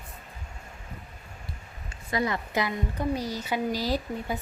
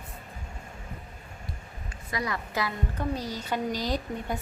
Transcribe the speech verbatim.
สลับกันก็มีคณิตมีภา